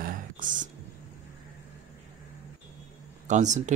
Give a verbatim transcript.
Concentrate